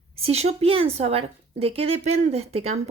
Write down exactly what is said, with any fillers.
Si yo pienso, a ver, ¿de qué depende este campo